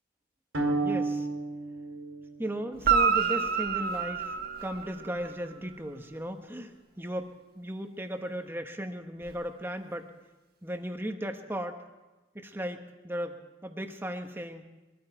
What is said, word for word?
Yes, you know, some of the best things in life come disguised as detours. You know, you up, you take up a direction, you make out a plan, but when you reach that spot, it's like there are a big sign saying